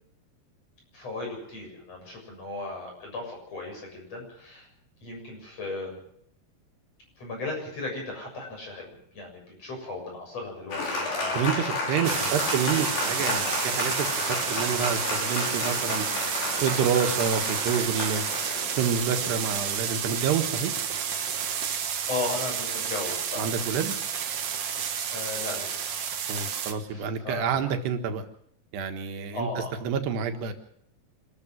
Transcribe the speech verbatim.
فوائده كتير، يعني انا بشوف ان هو اضافة كويسة جدا. يمكن في في مجالات كتيرة جدا حتى احنا شا... يعني بنشوفها وبنعاصرها دلوقتي طب بقى. أنت شخصيًا استفدت منه في حاجة، يعني في حاجات استفدت منها استخدمته مثلًا في الدراسة، في الشغل، في المذاكرة مع أولاد، أنت متجوز صحيح؟ اه انا مش متجوز لا. وعندك ولاد؟ آه لا لسه. إمم، خلاص يبقى هنتك ف عندك أنت بقى، يعني أنت اه استخداماته معاك بقى.